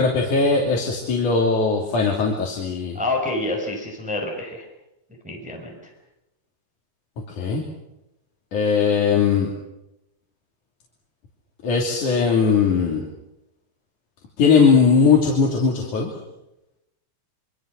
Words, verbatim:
R P G es estilo Final Fantasy. Ah, ok, ya, sí, sí, es un R P G, definitivamente. Ok. Eh, es... Eh, tiene muchos, muchos, muchos juegos.